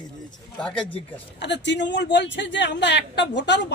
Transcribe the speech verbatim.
তাকে জিজ্ঞাসা। আচ্ছা, তৃণমূল বলছে যে আমরা একটা ভোটারও